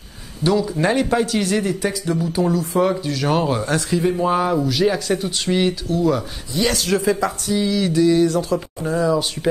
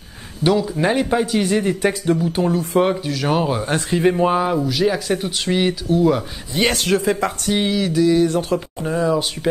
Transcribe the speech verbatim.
Donc, n'allez pas utiliser des textes de boutons loufoques du genre euh, « inscrivez-moi » ou « j'ai accès tout de suite » ou euh, « yes, je fais partie des entrepreneurs super ».